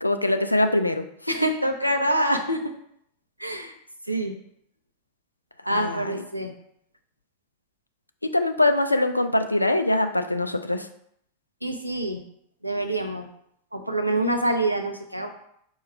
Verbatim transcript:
Como que lo que salga primero. Tocará. Sí. Ah, por eso. Y también podemos hacerlo en compartir a ella, aparte de nosotras. Y sí, deberíamos. O por lo menos una salida, no sé qué hago.